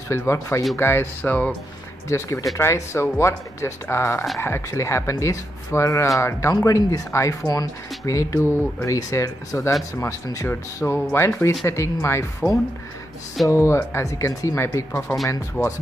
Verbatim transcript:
will work for you guys, so just give it a try. So what just uh, actually happened is, for uh, downgrading this iPhone we need to reset, so that's must and should. So while resetting my phone, so uh, as you can see my peak performance was